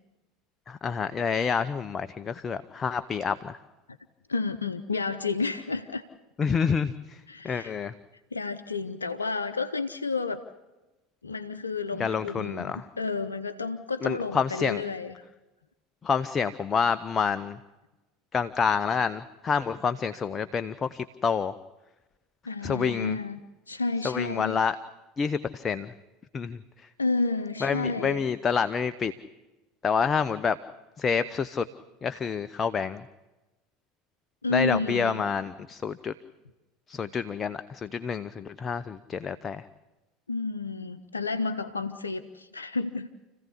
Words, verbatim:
อ่าฮะระยะยาวที่ผมหมายถึงก็คือแบบห้าปีอัพนะ อืมอืมยาวจริง เออยาวจริงแต่ว่ามันก็ขึ้นชื่อว่าแบบมันคือลงการลงทุนทุนนะเนาะเออมันก็ต้องก็ต้มันองลงไปความเสี่ยงเรื่อยๆอะความเสี่ยงผมว่าประมาณกลางๆแล้วกันถ้าหมดความเสี่ยงสูงจะเป็นพวกคริปโตอ่สวิงาใช่ใช่สวิงวันละยี่สิบเปอร์เซ็นต์ เออ ไม่ใช่มีไม่มีตลาดไม่มีปิดแต่ว่าถ้าหมดแบบเซฟสุดๆก็คือเข้าแบงก์อืได้ดอกเบี้ยประมมาณศูนย์จุดศูนย์จุดเหมือนกันอะศูนย์จุดหนึ่งศูนย์จุดห้าศูนย์จุดเจ็ดแล้วแต่ อืมแต่แรกมากับความเซฟ